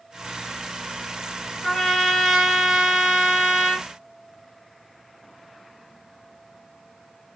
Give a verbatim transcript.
(no speech)